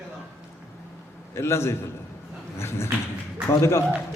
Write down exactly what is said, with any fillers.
എല്ലാം സേഫല്ല.